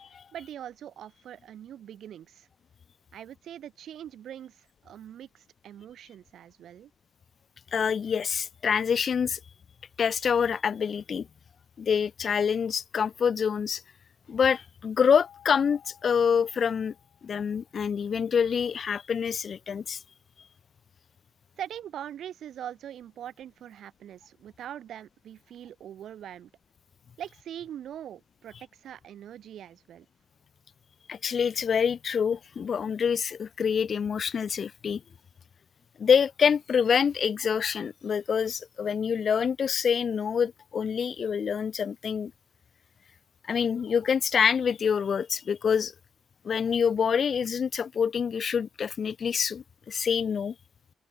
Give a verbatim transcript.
but they also offer a new beginnings. I would say the change brings a mixed emotions as well. Uh, yes, transitions test our ability. They challenge comfort zones, but growth comes uh, from them, and eventually happiness returns. Setting boundaries is also important for happiness. Without them, we feel overwhelmed. Like saying no protects our energy as well. Actually, it's very true. Boundaries create emotional safety. They can prevent exhaustion because when you learn to say no, only you will learn something. I mean, you can stand with your words because when your body isn't supporting, you should definitely su- say no.